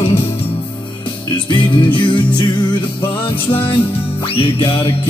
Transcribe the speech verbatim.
is beating you to the punchline. You gotta keep